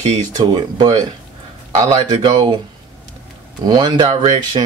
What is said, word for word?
keys to it. But I like to go one direction